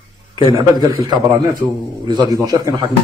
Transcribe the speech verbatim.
كاين عباد قال لك الكعبرانات ولي زاديدون شاف كانوا حاكمين